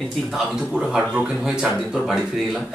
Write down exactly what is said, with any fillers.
কিন্তু আমি তো পুরো হার্ট ব্রোকেন হয়ে চার দিন পর বাড়ি ফিরে গেলাম।